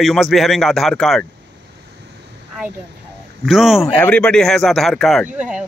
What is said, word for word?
You must be having Aadhaar card. I don't have it. No, everybody has Aadhaar card. You have.